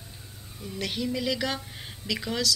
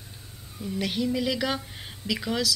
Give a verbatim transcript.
नहीं मिलेगा, बिकॉज